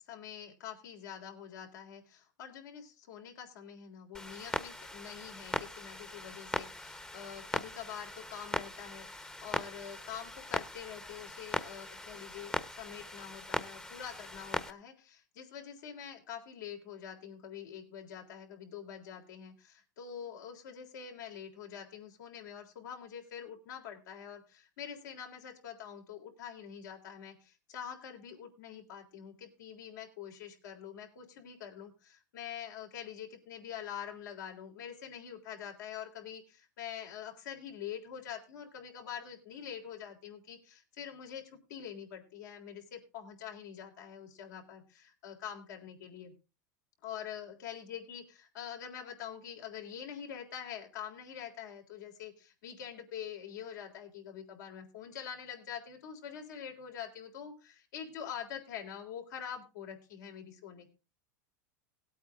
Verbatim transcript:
समय काफ़ी ज़्यादा हो जाता है और जो मेरे सोने का समय है ना, वो नियमित नहीं है किसी न किसी वजह से। अ, कभी-कभार तो काम रहता है और काम को करते-रहते उसे अ, कह लीजिए समेटना होता है, पूरा करना होता है, जिस वजह से मैं काफ़ी लेट हो जाती हूँ। कभी एक बज जाता है, कभी दो बज जाते हैं, तो उस वजह से मैं लेट हो जाती हूँ सोने में और सुबह मुझे फिर उठना पड़ता है और मेरे से ना मैं सच बताऊँ तो उठा ही नहीं जाता है। मैं चाह कर भी उठ नहीं पाती हूँ, कितनी भी मैं कोशिश कर लूँ, मैं कुछ भी कर लूँ, मैं अ, कह लीजिए कितने भी अलार्म लगा लूँ, मेरे से नहीं उठा जाता है और कभी मैं अ, अक्सर ही लेट हो जाती हूँ और कभी-कभार तो इतनी लेट हो जाती हूँ कि फिर मुझे छुट्टी लेनी पड़ती है, मेरे से पहुँचा ही नहीं जाता है उस जगह पर अ, काम करने के लिए। और अ, कह लीजिए कि अ, अगर मैं बताऊँ कि अगर ये नहीं रहता है, काम नहीं रहता है, तो जैसे वीकेंड पे ये हो जाता है कि कभी-कभार मैं फ़ोन चलाने लग जाती हूँ, तो उस वज़ह से लेट हो जाती हूँ। तो एक जो आदत है ना, वो ख़राब हो रखी है मेरी सोने की।